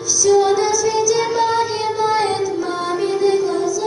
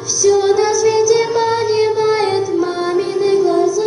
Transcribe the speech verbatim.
Все на свете понимает мамины глаза.